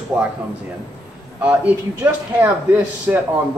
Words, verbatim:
supply comes in. Uh, if you just have this set on